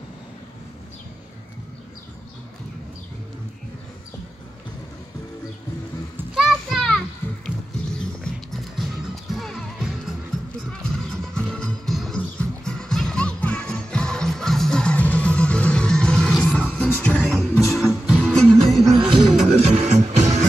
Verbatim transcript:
Strange in the neighborhood.